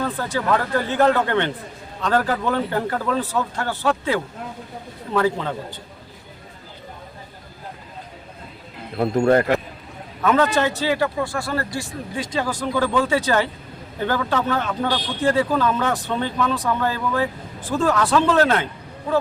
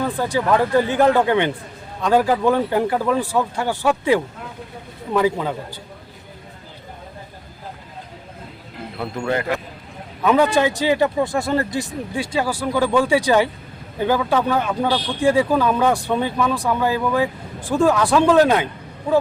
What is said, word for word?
আছে ভারতীয় legal documents, আধার card বলেন, প্যান কার্ড বলেন, সব থাকা সত্ত্বেও মানিক মারা করছে। এখন তোমরা আমরা চাইছি এটা প্রশাসনের দৃষ্টি আকর্ষণ করে বলতে চাই, এই ব্যাপারটা আপনার আপনারা খতিয়ে দেখুন। আমরা শ্রমিক মানুষ, আমরা এইভাবে শুধু আসাম বলে নাই,